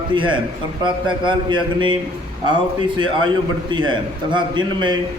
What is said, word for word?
है और प्रातःकाल की अग्नि आहुति से आयु बढ़ती है तथा दिन में